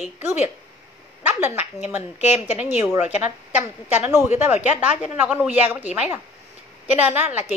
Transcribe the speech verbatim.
cứ việc đắp lên mặt nhà mình kem cho nó nhiều rồi cho nó cho nó nuôi cái tế bào chết đó, chứ nó đâu có nuôi da của chị mấy đâu. Cho nên á là chị